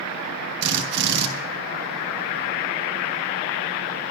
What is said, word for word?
(no speech)